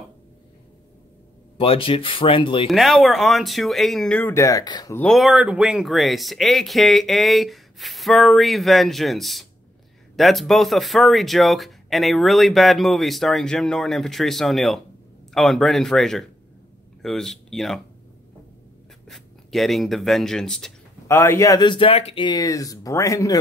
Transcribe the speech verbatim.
budget friendly. Now we're on to a new deck. Lord Winggrace, aka Furry Vengeance. That's both a furry joke and a really bad movie starring Jim Norton and Patrice O'Neal. Oh, and Brendan Fraser, who's, you know, getting the vengeance. Uh, yeah, this deck is brand new.